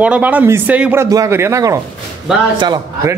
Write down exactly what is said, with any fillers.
बड़ बाण मिसेई पूरा धुआं करिया ना कौन चलो।